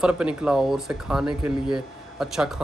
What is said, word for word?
सफ़र पे निकला हो और उसे खाने के लिए अच्छा